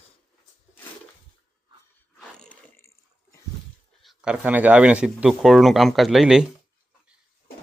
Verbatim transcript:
કારખાનેથી આવીને સીધું ખોળનું કામકાજ લઈ લઈ